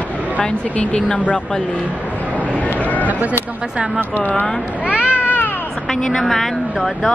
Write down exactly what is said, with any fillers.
Kain si King King ng broccoli. Tapos itong kasama ko, sa kanya naman, Dodo.